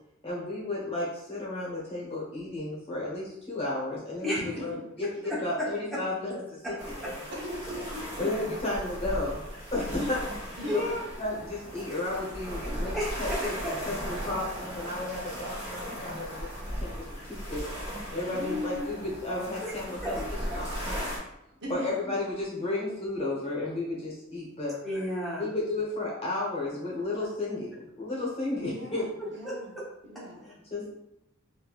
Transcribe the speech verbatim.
and we would like sit around the table eating for at least two hours, and then we would sort of get, get about thirty-five minutes to sit together. Then it would be time to go. You know, I'd just eat, or I would be mixed chicken and some coffee, and I would have a coffee, and I would have toothpick. You know what I mean? Like we would, I would have sandwiches. Or everybody would just bring food over and we would just eat, but yeah. we would do it for hours with little singing, little singing. Just